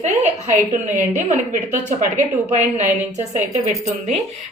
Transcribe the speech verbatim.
Height ఉన్నాయండి. మనకి width వచ్చేపాటికే two point nine inches అయితే విడ్త్ ఉంది.